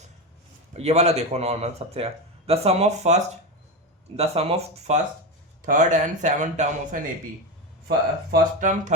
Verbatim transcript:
ये वाला देखो नॉर्मल सबसे, the some of first the some of first third and seven term of an AP, first term